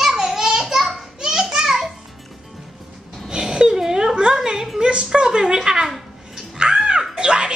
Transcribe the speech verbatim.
Hello, my name is Strawberry Eye. Ah!